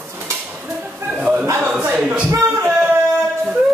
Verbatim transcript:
I don't take the